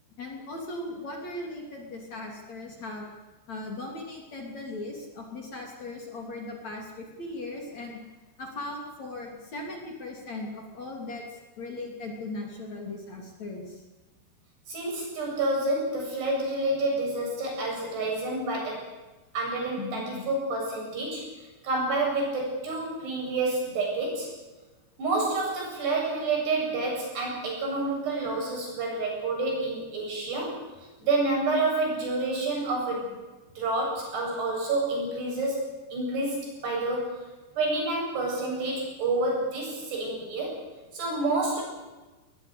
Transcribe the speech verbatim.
And also, water-related disasters have uh, dominated the list of disasters over the past fifty years and account for seventy percent of all deaths related to natural disasters. Since two thousand, the flood-related disaster has risen by one hundred thirty-four percent compared with the two previous decades. Most of the flood-related deaths and economical losses were recorded in Asia. The number of a duration of a droughts has also increases increased by the twenty-nine percent over this same year. So most